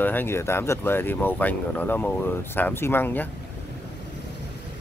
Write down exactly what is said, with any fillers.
hai nghìn không trăm lẻ tám giật về thì màu vành của nó là màu xám xi măng nhé.